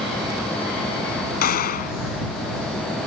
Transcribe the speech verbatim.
(no speech)